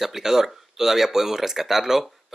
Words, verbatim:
este aplicador. Todavía podemos rescatarlo.